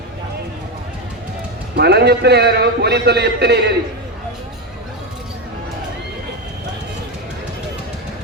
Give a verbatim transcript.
మనం చెప్తేనే లేదు, పోలీసు వాళ్ళు చెప్తేనే లేదు.